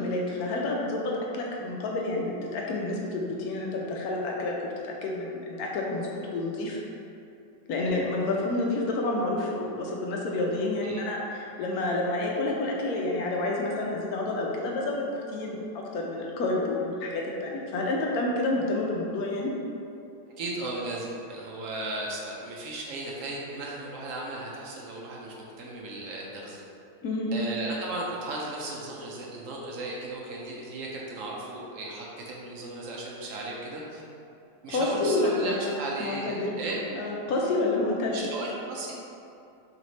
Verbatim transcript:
مكملات، فهل بقى بتضبّط أكلك مقابل يعني إنك تتأكد من نسبة البروتين اللي أنت بتدخّلها في أكلك، وبتتأكد من إن أكلك مضبوط ونضيف؟ لإن المفروض النضيف ده طبعًا معروف وسط الناس الرياضيين يعني إن أنا لمّا لمّا آكل، آكل أكل يعني لو عايز مثلًا أزيد عضل أو كده بازوّد بروتين أكتر من الcarb ومن الحاجات التانية، فهل أنت بتعمل كده مهتم بالموضوع يعني؟ أكيد آه لازم، يعني هو س ما فيش أي نتايج مهما الواحد عمل هتحصل لو الواحد مش مهتم بالتغذية. اهم. آآ أنا طبعًا كنت حاطط لنفسي نظام غذا نظام غذائي كده وكان لي ليّا كابتن أعرفه آآ ح كاتب لي نظام غذائي عشان أمشي عليه وكده، مش هاقول قاسي الصراحة إن أنا والّا مشيت عليه إيه؟ معتدل؟ آه، قاسي والّا ش معتدل؟ هاقول لك قاسي